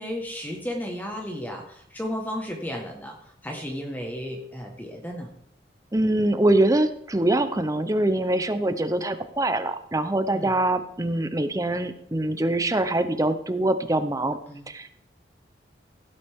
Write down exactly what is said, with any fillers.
因为时间的压力呀，生活方式变了呢，还是因为呃别的呢？嗯，我觉得主要可能就是因为生活节奏太快了，然后大嗯家嗯每天嗯就是事儿还比较多，比较忙，嗯